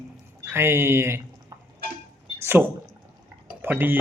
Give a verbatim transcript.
ให้สุกพอดี